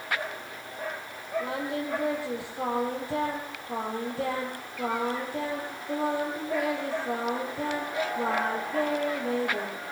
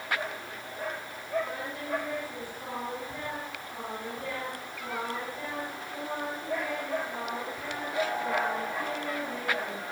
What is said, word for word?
London Bridge is falling down, falling down, falling down. The London Bridge is falling down. Why, where, where,